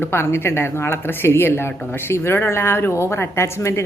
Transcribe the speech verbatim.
പറഞ്ഞിട്ടുണ്ടായിരുന്നു ആളത്ര ശരിയല്ല കേട്ടോ. പക്ഷേ ഇവരോടുള്ള ആ ഒരു ഓവർ അറ്റാച്ച്മെൻറ്റ്